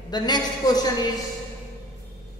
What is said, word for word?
The next question is,